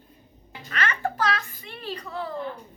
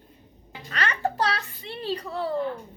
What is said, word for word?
Ah, pas ini kok.